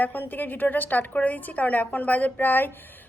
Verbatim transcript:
এখন থেকে ভিডিওটা স্টার্ট করে দিচ্ছি, কারণ এখন বাজে প্রায়